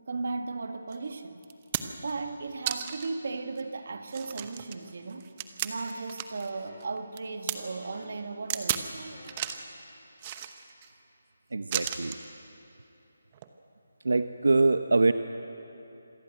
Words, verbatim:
combat the water pollution. But it has to be paired with the actual solutions, you know, not just uh, outrage uh, online or whatever. Exactly. Like uh, awareness